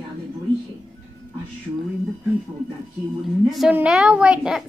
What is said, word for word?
assuring the people that he would never. So now, right now,